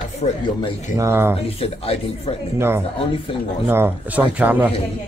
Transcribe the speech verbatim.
a threat you're making. No. And he said, I didn't threaten him. No. The only thing was... No, it's on camera. Him,